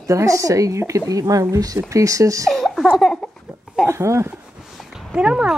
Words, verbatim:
Did I say you could eat my Reese's Pieces? Huh? We don't want